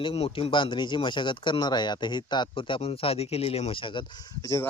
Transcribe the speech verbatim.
मोठी बांधणीची मशागत करणार आहे. आता ही तात्पुरती आपण साधी केलेली आहे मशागत. त्याच्यात